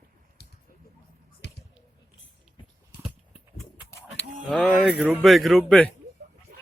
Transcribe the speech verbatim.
Ay, grabe, grabe.